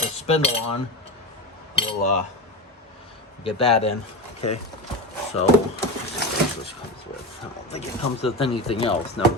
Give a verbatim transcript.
the spindle on, we'll uh, get that in. Okay, so let's see what this comes with. I don't think it comes with anything else. No.